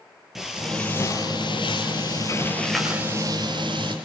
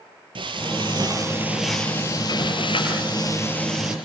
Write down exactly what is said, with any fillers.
(no speech)